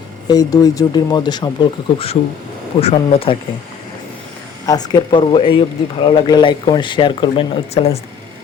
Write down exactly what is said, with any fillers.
এই দুই জুটির মধ্যে সম্পর্ক খুব সুপ্রসন্ন থাকে। আজকের পর্ব এই অবধি। ভালো লাগলে লাইক কমেন্ট শেয়ার করবেন ও চ্যানেল